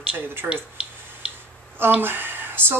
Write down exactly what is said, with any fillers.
to tell you the truth. Um, so